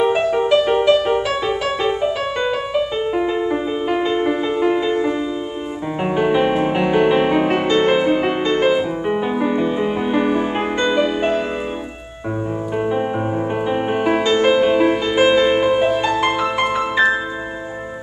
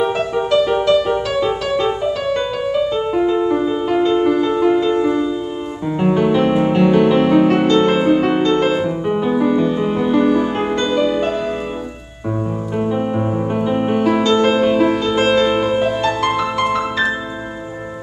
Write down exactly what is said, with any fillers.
(no speech)